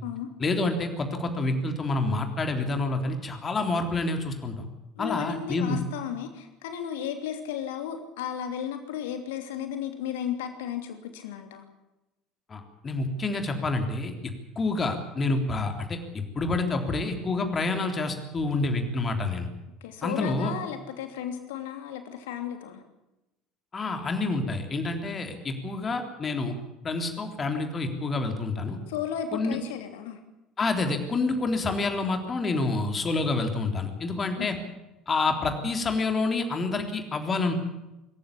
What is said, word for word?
లేదు అంటే కొత్త కొత్త వ్యక్తులతో మనం మాట్లాడే విధానంలో కానీ చాలా మార్పులనేవి చూస్తుంటాం. అలా నువ్వనింది నేను వాస్తవమే. కానీ నువ్వు ఏ ప్లేస్‌కెళ్ళావు? అలా వెళ్ళినప్పుడు ఏ ప్లేస్ అనేది నీకు మీద ఇంపాక్ట్ అనేది చూపిచ్చిందంటావు? ఆ! నేను ముఖ్యంగా చెప్పాలంటే ఎక్కువగా నేను ఆహ్, అంటే ఎప్పుడు పడితే అప్పుడే ఎక్కువగా ప్రయాణాలు చేస్తూ ఉండే వ్యక్తినమాట నేను. ఓకే. అందులో సోలోవా? లేకపోతే ఫ్రెండ్స్‌తోనా? లేకపోతే ఫ్యామిలీతోనా? ఆ! అన్నీ ఉంటాయి. ఏంటంటే ఎక్కువగా నేను ఫ్రెండ్స్‌తో, ఫ్యామిలీతో ఎక్కువగా వెళ్తూ ఉంటాను. సోలో ఎప్పుడు కొన్ని ట్రై చేయలేదా? ఆ! అదే అదే. కొన్ని కొన్ని సమయాల్లో మాత్రం నేను సోలోగా వెళ్తూ ఉంటాను. ఎందుకు అంటే ఆ ప్రతి సమయంలోని అందరికి అవ్వాలను